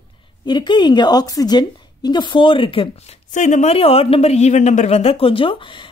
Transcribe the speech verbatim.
இருக்கு, இங்கே ஆக்சிஜன், இங்கே ஃபோர் இருக்கு. ஸோ இந்த மாதிரி ஆட் நம்பர் ஈவன் நம்பர் வந்தால் கொஞ்சம்